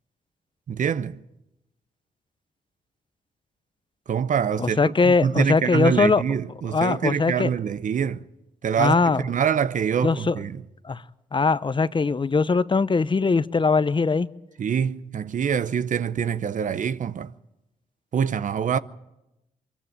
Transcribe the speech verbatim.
¿Entiendes? Compa, O usted sea no, que, no o tiene sea que que darle yo a elegir. solo, Usted no ah, o tiene que sea darle a que, elegir. Te la vas a ah, seleccionar a la que yo yo so, considero. ah, ah, o sea que yo, yo solo tengo que decirle y usted la va a elegir ahí. Sí, aquí así usted no tiene que hacer ahí, compa. Pucha, no ha jugado.